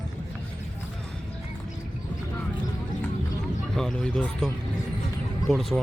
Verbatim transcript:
ਆ ਲੋ ਜੀ ਦੋਸਤੋ ਪੁਲਿਸ